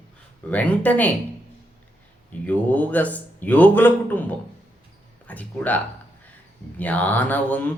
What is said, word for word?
వెంటనే యోగ యోగుల కుటుంబం, అది కూడా జ్ఞానవంతు